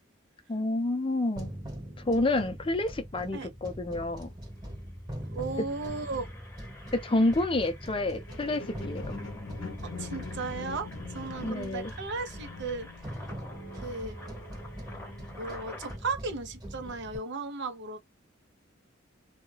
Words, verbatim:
어. 저는 클래식 많이 네. 듣거든요. 그 오. 그 전공이 애초에 클래식이에요. 어 진짜요? 저는 근데 네. 클래식을 그 뭐 접하기는 쉽잖아요, 영화 음악으로